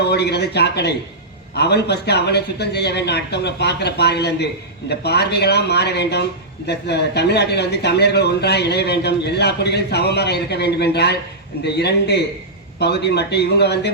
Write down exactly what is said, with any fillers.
ஓடுகிறது சாக்கடை. அவன் ஃபர்ஸ்ட் அவனை சுத்தம் செய்ய வேண்டும். அடுத்தவங்களை பார்க்குற பார்வையிலேருந்து இந்த பார்வைகளாக மாற வேண்டும். இந்த தமிழ்நாட்டில் வந்து தமிழர்கள் ஒன்றாக இணைய வேண்டும். எல்லா குடிகளும் சமமாக இருக்க வேண்டும் என்றால் இந்த இரண்டு பகுதி மட்டும் இவங்க வந்து